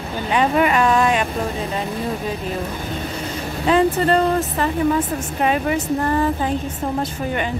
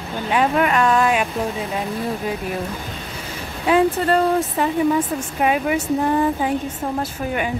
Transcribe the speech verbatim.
whenever I uploaded a new video. And to those Takima subscribers na, thank you so much for your